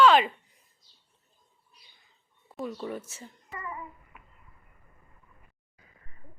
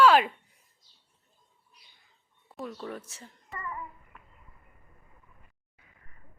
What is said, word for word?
আর কুল কুড়োচ্ছে।